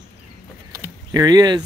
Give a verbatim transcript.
Here he is.